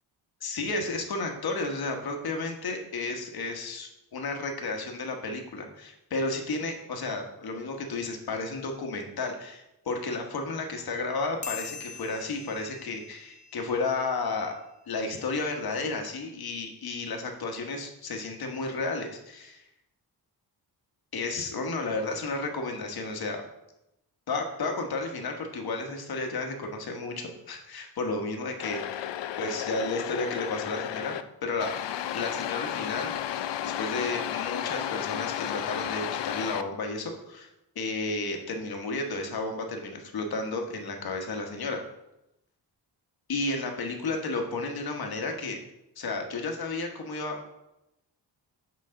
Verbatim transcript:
Sí, es, es con actores, o sea, propiamente es, es una recreación de la película, pero sí tiene, o sea, lo mismo que tú dices, parece un documental, porque la forma en la que está grabada parece que fuera así, parece que, que fuera la historia verdadera, ¿sí? Y, y las actuaciones se sienten muy reales. Es, bueno, la verdad es una recomendación, o sea, te voy a, te voy a contar el final porque igual esa historia ya se conoce mucho, por lo mismo de que, pues ya la historia que le pasó a la señora, pero la, la señora al final, después de muchas personas que trataron de quitarle la bomba y eso, eh, terminó muriendo, esa bomba terminó explotando en la cabeza de la señora. Y en la película te lo ponen de una manera que, o sea, yo ya sabía cómo iba.